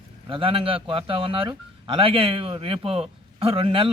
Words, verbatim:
ప్రధానంగా కోరుతా ఉన్నారు. అలాగే రేపు రెండు నెలలు